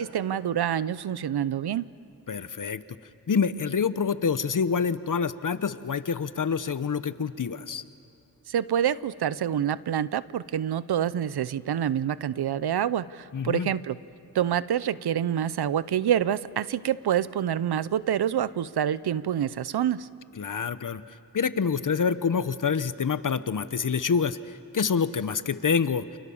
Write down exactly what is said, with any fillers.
El sistema dura años funcionando bien. Perfecto. Dime, ¿el riego por goteos es igual en todas las plantas o hay que ajustarlo según lo que cultivas? Se puede ajustar según la planta porque no todas necesitan la misma cantidad de agua. Por Ujú. ejemplo, tomates requieren más agua que hierbas, así que puedes poner más goteros o ajustar el tiempo en esas zonas. Claro, claro. Mira que me gustaría saber cómo ajustar el sistema para tomates y lechugas, que son lo que más que tengo.